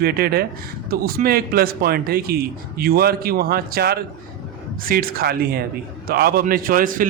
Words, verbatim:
Weighted है। तो उसमें एक प्लस पॉइंट है कि यूआर की वहाँ चार सीट्स खाली हैं अभी, तो आप अपने चॉइस फिल